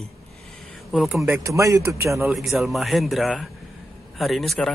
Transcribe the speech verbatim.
Welcome back to my YouTube channel Iqzal Mahendra. Hari ini sekarang